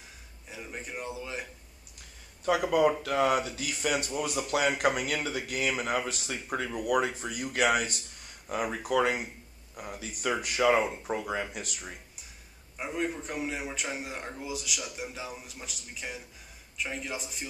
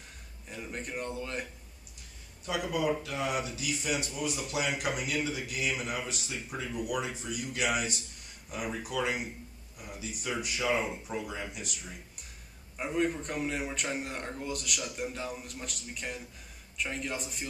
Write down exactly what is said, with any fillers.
and making it all the way. Talk about uh, the defense. What was the plan coming into the game, and obviously pretty rewarding for you guys uh, recording uh, the third shutout in program history. Every week we're coming in, we're trying to, our goal is to shut them down as much as we can, try and get off the field